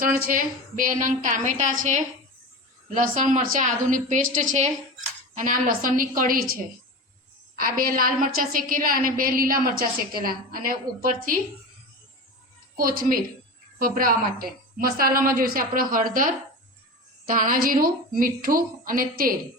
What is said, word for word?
લસણ છે, બે નંગ ટામેટાં છે, લસણ મરચાં આદુની પેસ્ટ છે અને આ લસણની કળી છે. આ બે લાલ મરચાં શેકેલા અને બે લીલા મરચાં શેકેલા અને ઉપરથી કોથમીર ભભરાવા માટે. મસાલામાં જોઈશે આપણે હળદર, ધાણા જીરું, મીઠું અને તેલ.